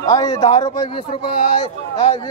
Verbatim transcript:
दहा रुपये वीस रुपये